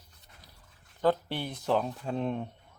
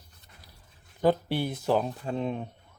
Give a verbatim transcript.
รถปีสองพัน